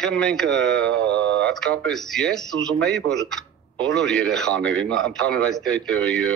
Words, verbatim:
Մենք հատկապես ես ուզում էի, որ բոլոր երեխաներին, ընդհանուր այս